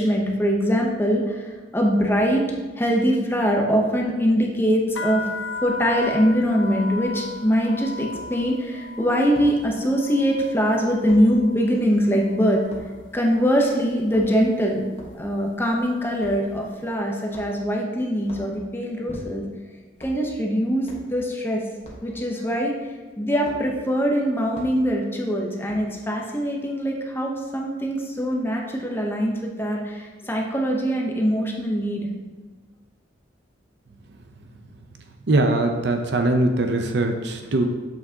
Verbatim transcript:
For example, a bright, healthy flower often indicates a fertile environment, which might just explain why we associate flowers with the new beginnings like birth. Conversely, the gentle, uh, calming color of flowers such as white lilies or the pale roses can just reduce the stress, which is why they are preferred in mounting the rituals. And it's fascinating like how something so natural aligns with our psychology and emotional need. Yeah, that's aligned with the research too.